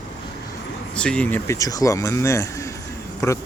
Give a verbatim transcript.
Сидіння під чохлами не